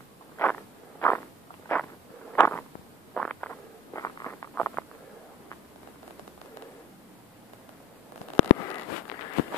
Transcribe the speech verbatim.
(no speech)